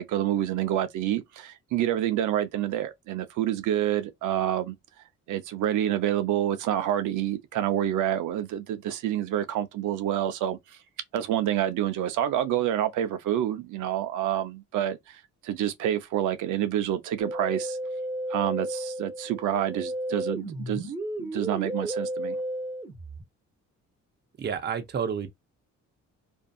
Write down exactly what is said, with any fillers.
go to the movies and then go out to eat. You can get everything done right then and there. And the food is good. Um, it's ready and available. It's not hard to eat, kind of where you're at. The, the, the seating is very comfortable as well. So that's one thing I do enjoy. So I'll, I'll go there and I'll pay for food, you know, um, but to just pay for like an individual ticket price um, that's that's super high just doesn't does does not make much sense to me. Yeah, I totally